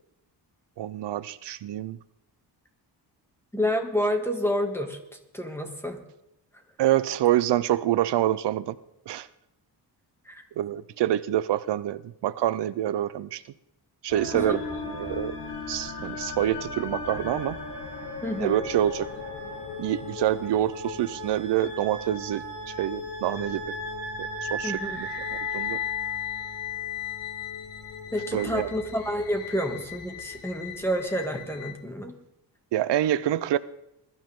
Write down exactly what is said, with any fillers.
Onun hariç düşüneyim. Pilav bu arada zordur tutturması. Evet, o yüzden çok uğraşamadım sonradan. Ee, Bir kere iki defa falan denedim. Makarnayı bir ara öğrenmiştim. Şeyi severim. Ee, s- yani spagetti türü makarna ama Hı yine hı. böyle şey olacak. İyi, güzel bir yoğurt sosu üstüne bir de domatesli şey, nane gibi e, sos Hı hı. şeklinde falan olduğunda Peki böyle tatlı yani. falan yapıyor musun hiç? Hani hiç öyle şeyler denedin mi? Ya en yakını krem.